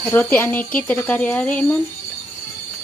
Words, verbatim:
Roti aniki terkari ari man.